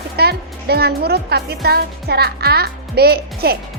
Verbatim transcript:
dengan huruf kapital cara A, B, C.